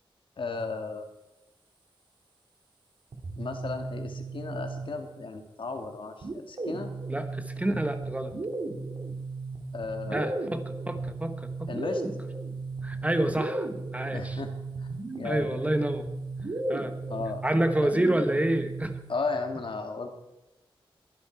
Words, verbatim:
آه مثلا السكينه، لا السكينه يعني بتعور، معرفش السكينه. لا السكينة لا، غلط. آه ها فكر فكر فكر فكر المشط. فكر. ايوه صح. عاش. ايوه جامد. الله ينور. ها اه عندك فوازير ولا ايه؟ اه يا عم انا قلت